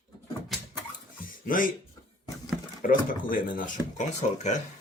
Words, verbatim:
No i rozpakujemy naszą konsolkę.